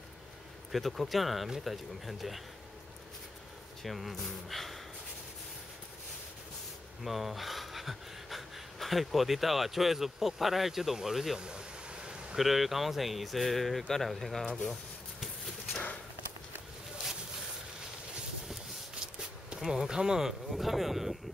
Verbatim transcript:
그래도 걱정은 안 합니다. 지금 현재 지금 뭐 곧 있다가 조회수 폭발할지도 모르죠. 뭐 그럴 가능성이 있을 거라고 생각하고요. 뭐 가면 가면은